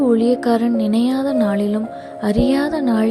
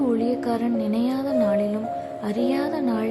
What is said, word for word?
ஊழியக்காரன் நினையாத நாளிலும் அறியாத நாளில்